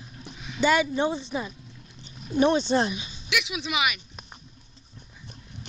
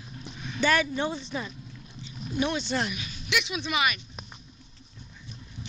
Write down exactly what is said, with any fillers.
Dad, no, it's not. No, it's not. This one's mine.